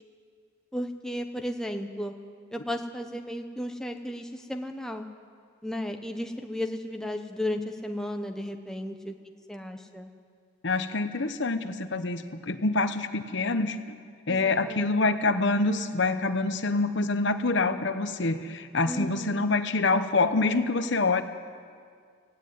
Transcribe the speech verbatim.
Porque, por exemplo, eu posso fazer meio que um checklist semanal, né, e distribuir as atividades durante a semana, de repente, o que que você acha? Eu acho que é interessante você fazer isso, porque com passos pequenos, eh, aquilo vai Exatamente. acabando s vai acabando sendo uma coisa natural para você. Assim você Uhum. não vai tirar o foco, mesmo que você olhe